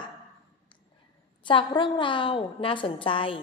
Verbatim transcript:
จากเรื่องราวน่าสนใจ